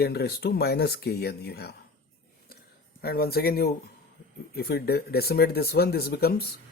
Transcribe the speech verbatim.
n raised to minus kn you have. And once again, you if you de decimate this one, this becomes